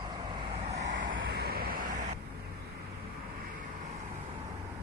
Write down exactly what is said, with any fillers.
(no speech)